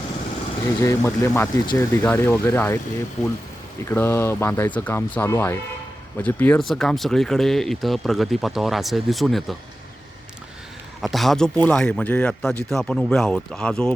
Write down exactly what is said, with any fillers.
हे जे मधले मातीचे ढिगारे वगैरे आहेत, हे पूल इकडं बांधायचं काम चालू आहे. म्हणजे पियरचं काम सगळीकडे इथं प्रगतीपथावर असं दिसून येतं. आता हा जो पूल आहे, म्हणजे आत्ता जिथं आपण उभे आहोत, हा जो